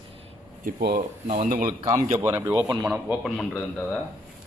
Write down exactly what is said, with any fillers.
இப்போது நான் வந்து உங்களுக்கு காமிக்க போகிறேன் எப்படி ஓப்பன் பண்ண ஓப்பன் பண்ணுறதுன்றதை.